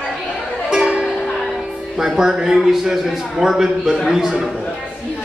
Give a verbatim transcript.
My partner Amy says it's morbid but reasonable.